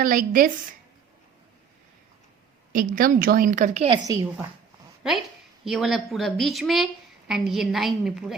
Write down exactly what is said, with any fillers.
Like this, एकदम join करके ऐसे ही होगा, राइट right? ये वाला पूरा बीच में एंड ये नाइन में पूरा